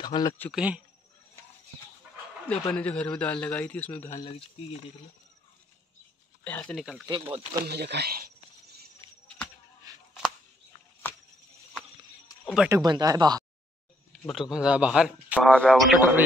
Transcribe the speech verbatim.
धान लग चुके हैं। अपन ने जो घर में दाल लगाई थी उसमें धान लग चुकी है। ये देख लो, यहाँ से निकलते हैं, बहुत कम जगह है। बटुक बंधा है बाहर, बटुक बंधा है बाहर, बाहर